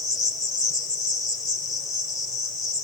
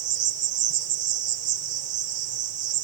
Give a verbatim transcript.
(no speech)